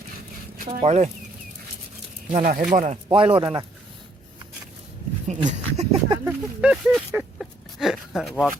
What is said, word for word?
ปล่อยเลยนั่นน่ะเห็นบ่น่ะปล่อยรถนั่นน่ะบอก